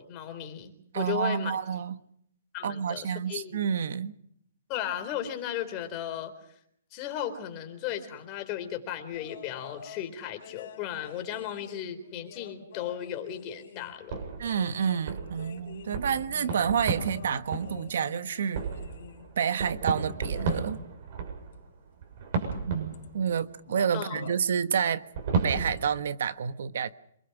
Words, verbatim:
猫咪，我就会蛮喜哦，欢它哦，好们的，所像是，以嗯，对啊，所以我现在就觉得之后可能最长大概就一个半月，也不要去太久，不然我家猫咪是年纪都有一点大了。嗯嗯嗯，对，不然日本的话也可以打工度假，就去北海道那边了。我有个我有个朋友就嗯，是在北海道那边打工度假，